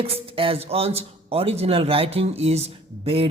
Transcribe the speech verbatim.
text as one's original writing is better.